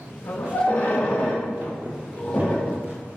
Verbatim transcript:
(no speech)